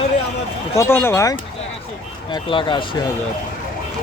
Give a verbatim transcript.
কত হলো ভাই? এক লাখ আশি হাজার।